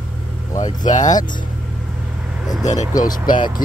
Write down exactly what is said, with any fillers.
like that, and then it goes back